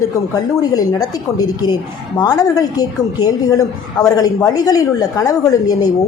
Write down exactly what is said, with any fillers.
இருக்கும் கல்லூரிகளில் நடத்தி கொண்டிருக்கிறேன். மாணவர்கள் கேட்கும் கேள்விகளும் அவர்களின் வழிகளில் உள்ள கனவுகளும் என்னை